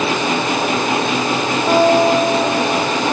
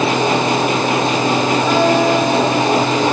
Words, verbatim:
(no speech)